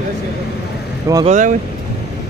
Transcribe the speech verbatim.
¿Toma coda, güey?